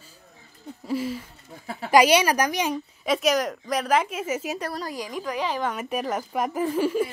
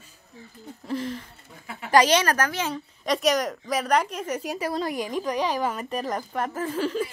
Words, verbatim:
Está llena también. Es que, ¿verdad que se siente uno llenito? Ya iba a meter las patas.